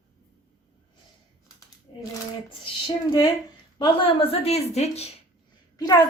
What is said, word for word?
Evet, şimdi balığımızı dizdik. Biraz